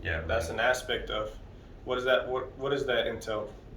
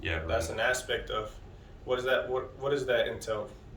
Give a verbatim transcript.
Yeah, that's right. An aspect of what is that? What what does that entail?